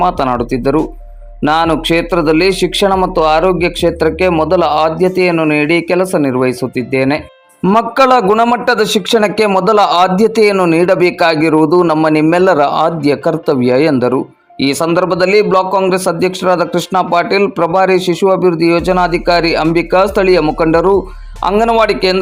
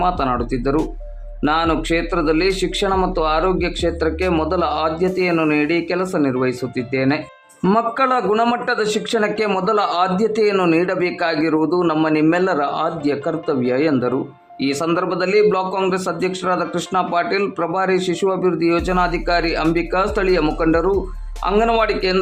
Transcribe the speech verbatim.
ಮಾತನಾಡುತ್ತಿದ್ದರು. ನಾನು ಕ್ಷೇತ್ರದಲ್ಲಿ ಶಿಕ್ಷಣ ಮತ್ತು ಆರೋಗ್ಯ ಕ್ಷೇತ್ರಕ್ಕೆ ಮೊದಲ ಆದ್ಯತೆಯನ್ನು ನೀಡಿ ಕೆಲಸ ನಿರ್ವಹಿಸುತ್ತಿದ್ದೇನೆ. ಮಕ್ಕಳ ಗುಣಮಟ್ಟದ ಶಿಕ್ಷಣಕ್ಕೆ ಮೊದಲ ಆದ್ಯತೆಯನ್ನು ನೀಡಬೇಕಾಗಿರುವುದು ನಮ್ಮ ನಿಮ್ಮೆಲ್ಲರ ಆದ್ಯ ಕರ್ತವ್ಯ ಎಂದರು. ಈ ಸಂದರ್ಭದಲ್ಲಿ ಬ್ಲಾಕ್ ಕಾಂಗ್ರೆಸ್ ಅಧ್ಯಕ್ಷರಾದ ಕೃಷ್ಣ ಪಾಟೀಲ್, ಪ್ರಭಾರಿ ಶಿಶು ಅಭಿವೃದ್ಧಿ ಯೋಜನಾಧಿಕಾರಿ ಅಂಬಿಕಾ, ಸ್ಥಳೀಯ ಮುಖಂಡರು, ಅಂಗನವಾಡಿ ಕೇಂದ್ರ